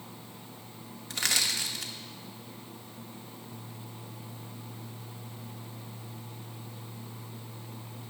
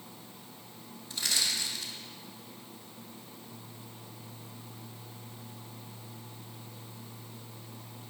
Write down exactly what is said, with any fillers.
(no speech)